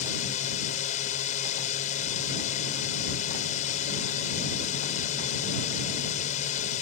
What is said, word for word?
(no speech)